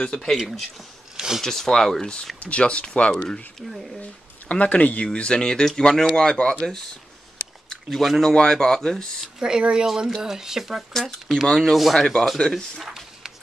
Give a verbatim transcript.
There's a page of just flowers. Just flowers. Right. I'm not gonna use any of this. You wanna know why I bought this? You wanna know why I bought this? For Ariel and the shipwreck dress? You wanna know why I bought this?